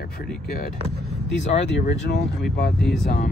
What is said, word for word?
They're pretty good. These are the original, and we bought these um